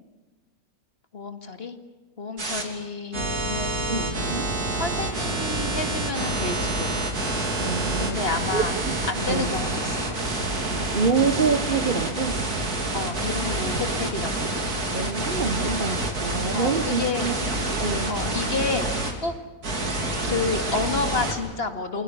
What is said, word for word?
오음 처리? 오음 처리는 선생님이 해주면 될지도. 근데 아마 안 되는 경우도 있어요. 요소택이라고? 어, 요소택이라고. 그럼 이게, 어, 이게 꼭 그 언어가 진짜 뭐 너무